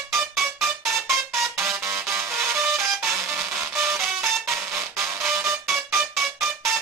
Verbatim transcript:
(no speech)